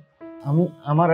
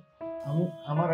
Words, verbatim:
আমি আমার